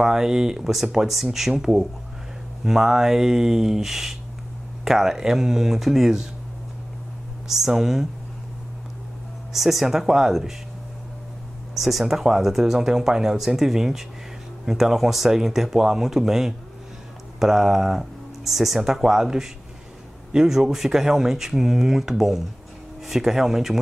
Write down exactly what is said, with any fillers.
vai, você pode sentir um pouco. Mas, cara, é muito liso. São sessenta quadros. sessenta quadros. A televisão tem um painel de cento e vinte, então ela consegue interpolar muito bem para sessenta quadros. E o jogo fica realmente muito bom. Fica realmente muito